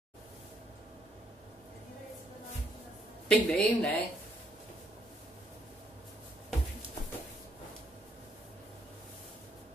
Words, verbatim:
Tính để im này.